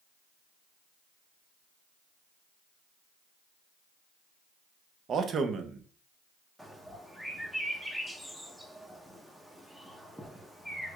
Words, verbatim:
Ottoman.